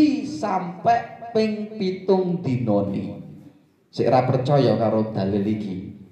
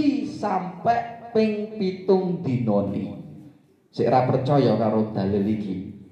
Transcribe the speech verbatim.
sampai ping pitung dinoni. Sik ra percaya karo dalil iki.